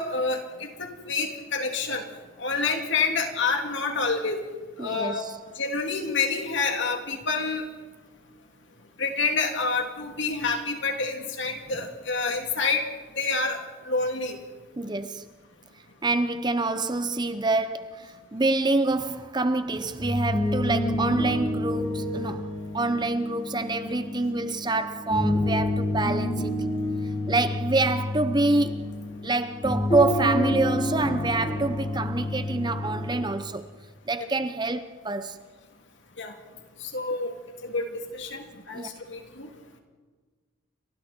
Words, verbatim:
uh, it's a fake connection. Online friends are not always uh, Yes. genuinely. Many ha- uh, people pretend uh, to be happy, but inside the, uh, inside they are lonely. Yes. And we can also see that building of committees. We have to like online groups, no, online groups and everything will start form. We have to balance it. Like we have to be like talk to a family also, and we have to be communicate in a online also. That can help us. Yeah. So it's a good discussion. Yeah. Nice to meet you.